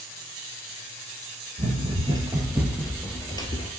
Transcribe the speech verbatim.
(no speech)